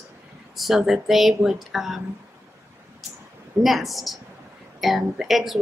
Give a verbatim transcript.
so that they would um, nest, and the eggs